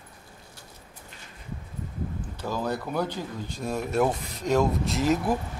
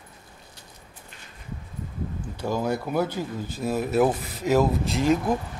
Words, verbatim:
Então é como eu digo, eu, eu digo